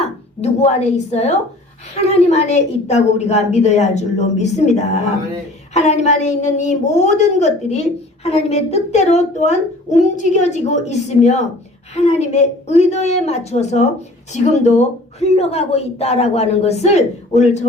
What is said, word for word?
누구 안에 있어요? 하나님 안에 있다고 우리가 믿어야 할 줄로 믿습니다. 아멘. 하나님 안에 있는 이 모든 것들이 하나님의 뜻대로 또한 움직여지고 있으며 하나님의 의도에 맞춰서 지금도 흘러가고 있다라고 하는 것을 오늘